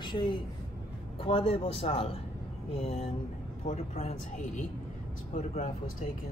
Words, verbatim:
Actually, Croix de Vaucelles in Port-au-Prince, Haiti. This photograph was taken